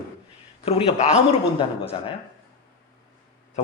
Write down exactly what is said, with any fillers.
그럼 우리가 마음으로 본다는 거잖아요.